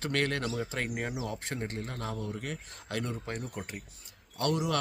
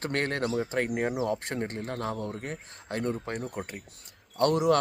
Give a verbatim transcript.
ಮೇಲೆ ನಮಗೆ ಹತ್ರ ಇನ್ನೇನು ಆಪ್ಷನ್ ಇರಲಿಲ್ಲ. ನಾವು ಅವ್ರಿಗೆ ಐನೂರು ರೂಪಾಯಿನೂ ಕೊಟ್ರಿ. ಅವರು